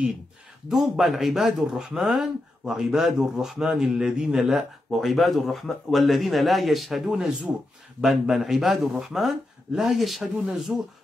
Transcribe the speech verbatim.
Donc, ban ibadur rahman wa ibadur rahman alladhina la wa ibadur rahman walladhina la yashhaduna zur. Ban ban ibadur rahman la yashhaduna zur.